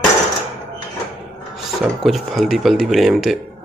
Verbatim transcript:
सब कुछ फलदी फलदी फ्रेम ते